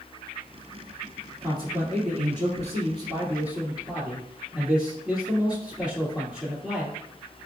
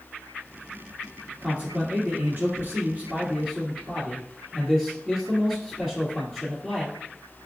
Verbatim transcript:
Consequently, the angel perceives by the assumed body, and this is the most special function of light.